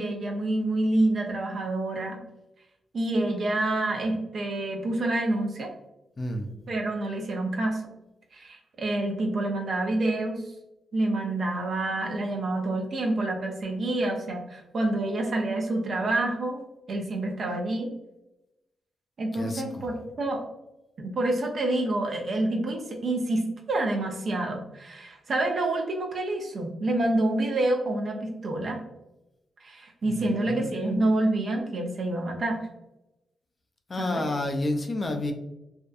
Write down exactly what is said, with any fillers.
ella muy, muy linda, trabajadora, y ella este, puso la denuncia, Mm, pero no le hicieron caso. El tipo le mandaba videos, le mandaba, la llamaba todo el tiempo, la perseguía, o sea, cuando ella salía de su trabajo, él siempre estaba allí. qué Entonces, asco. por eso, por eso te digo, e- el tipo ins- insistía demasiado. ¿Sabes lo último que él hizo? Le mandó un video con una pistola diciéndole que si ellos no volvían, que él se iba a matar. ¿Sabes? Ah, y encima vi